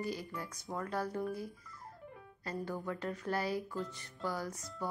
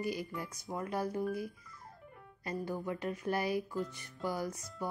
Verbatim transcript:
एक wax ball डाल दूँगी एंड दो बटरफ्लाई, कुछ पर्ल्स